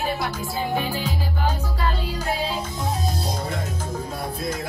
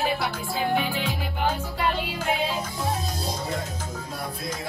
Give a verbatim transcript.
Pa' que se envenene, pa' su calibre. Soy una fiera.